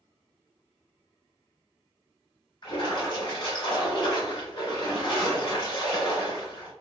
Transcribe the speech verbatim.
(no speech)